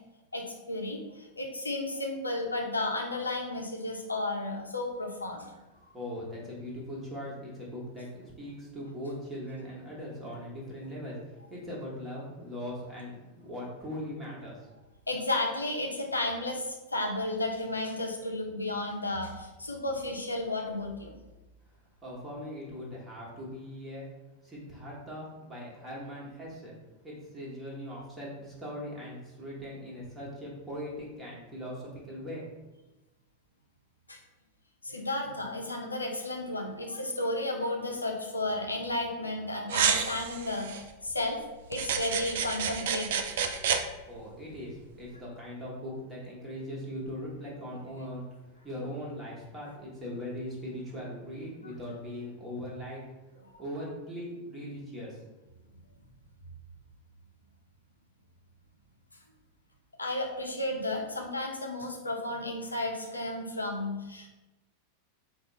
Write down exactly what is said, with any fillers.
Expiry. It seems simple, but the underlying messages are uh, so profound. Oh, that's a beautiful choice. It's a book that speaks to both children and adults on a different level. It's about love, loss, and what truly matters. Exactly, it's a timeless fable that reminds us to look beyond the superficial. What about you? Uh, for me, it would have to be uh, Siddhartha by Hermann Hesse. It's a journey of self discovery and it's written in a, such a poetic and philosophical way. Siddhartha is another excellent one. It's a story about the search for enlightenment and understanding the self. It's very contemplative. Oh, it is. It's the kind of book that encourages you to reflect on, on your own life's path. It's a very spiritual read without being overlight, overtly religious. I appreciate that. Sometimes the most profound insights stem from